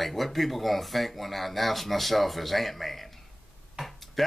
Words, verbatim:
Like, what people gonna think when I announce myself as Ant-Man?